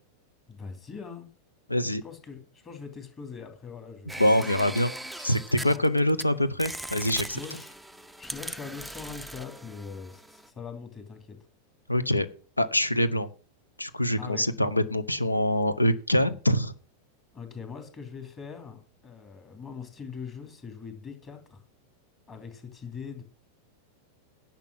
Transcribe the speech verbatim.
Vas-y, hein. Je Vas-y. pense que je pense que je vais t'exploser après, voilà, je. Bon, on verra bien. C'était quoi comme Elo, toi, à peu près? Vas-y, chaque mot. Je là, je suis à neuf cent vingt-quatre, mais euh, ça va monter, t'inquiète. Ok. Ah, je suis les blancs. Du coup, je vais Ah ouais. commencer par mettre mon pion en E quatre. Ok, moi ce que je vais faire, euh, moi mon style de jeu, c'est jouer D quatre avec cette idée de